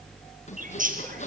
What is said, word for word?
(no speech)